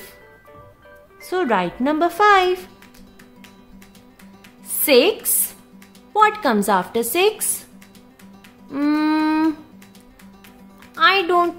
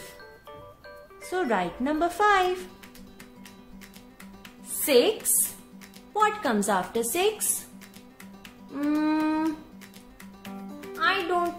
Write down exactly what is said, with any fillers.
So write number five. six. What comes after six? Hmm. I don't